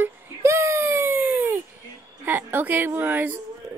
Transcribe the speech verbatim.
Yay! Okay, guys.